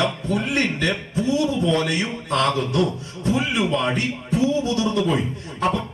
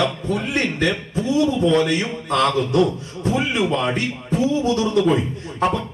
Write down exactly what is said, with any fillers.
പുല്ലിന്റെ പൂവ് പോലെയും ആകുന്നു. പുല്ലുവാടി പൂ മുതിർന്നു പോയി. അപ്പൊ